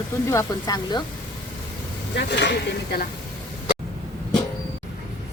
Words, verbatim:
परतून देऊ आपण चांगलं. जातच घेते मी त्याला.